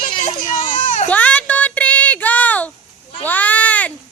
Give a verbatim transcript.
One, two, three, go! One,